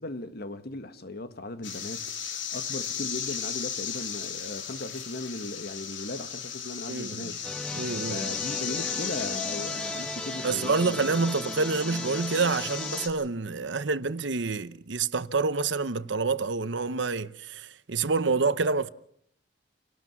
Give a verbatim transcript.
ال- لو هتيجي الاحصائيات في عدد البنات اكبر كتير جدا من عدد الولاد، تقريبا آه، خمسة وعشرين بالمية من ال- يعني الولاد على خمسة وعشرين بالمية من عدد البنات. فدي دي مشكله، او يعني ناس كتير بس برضه بت- خلينا متفقين ان انا مش بقول كده عشان مثلا اهل البنت ي- يستهتروا مثلا بالطلبات، او ان هم ي- يسيبوا الموضوع كده